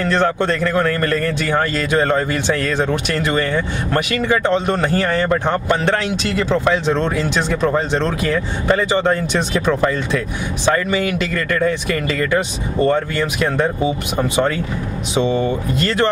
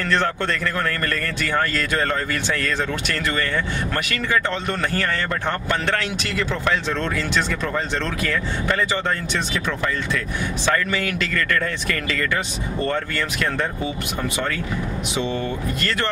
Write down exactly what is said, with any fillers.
Changes आपको देखने को नहीं मिलेंगे। जी हाँ, ये जो एलॉय व्हील्स हैं ये जरूर चेंज हुए हैं। मशीन कट ऑल दो नहीं आए हैं, बट हाँ पंद्रह इंची के प्रोफाइल जरूर इंचेस के प्रोफाइल जरूर किए हैं। पहले चौदह इंचेस के प्रोफाइल थे। साइड में ही इंटीग्रेटेड है इसके indicators O R we AIIMS के अंदर। Oops, I am sorry. सो ये जो